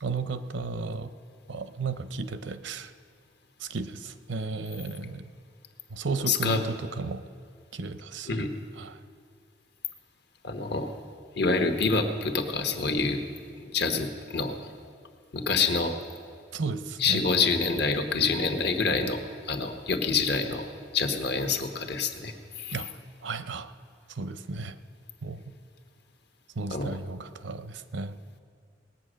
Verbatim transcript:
あの方はなんか聞いてて好きです。えー、装飾の音とかも綺麗だし、うん、はい、あのいわゆるビバップとかそういうジャズの昔のそうです、ね、よんじゅうごじゅうねんだいろくじゅうねんだいぐらいのあの良き時代のジャズの演奏家ですね。いや、はい、あ、そうですね。もうその時代の方ですね。